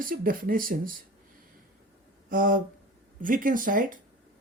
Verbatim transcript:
definitions uh, we can cite